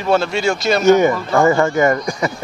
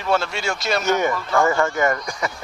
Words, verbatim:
You want the video, Kim? Yeah, I, I got it.